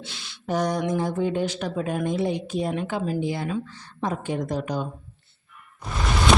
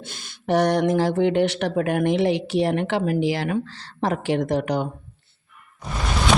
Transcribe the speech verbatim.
നിങ്ങൾക്ക് വീഡിയോ ഇഷ്ടപ്പെടുകയാണെങ്കിൽ ലൈക്ക് ചെയ്യാനും കമൻറ്റ് ചെയ്യാനും മറക്കരുത് കേട്ടോ.